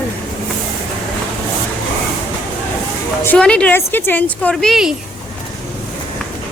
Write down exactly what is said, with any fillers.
Suhani dress কি change করবি?